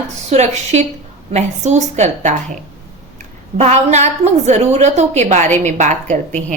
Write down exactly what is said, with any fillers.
सुरक्षित महसूस करता है। भावनात्मक जरूरतों के बारे में बात करते हैं।